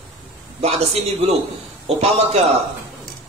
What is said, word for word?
ba'da sinil bulugh. Upama ka